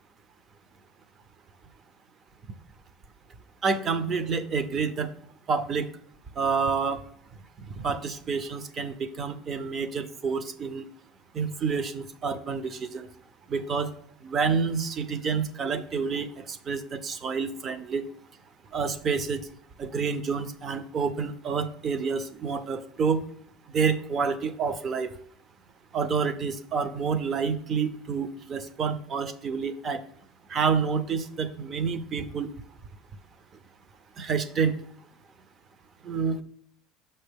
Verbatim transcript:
I completely agree that public uh, participations can become a major force in influencing urban decisions because when citizens collectively express that soil friendly uh, spaces, uh, green zones, and open earth areas matter to their quality of life, authorities are more likely to respond positively and have noticed that many people hesitant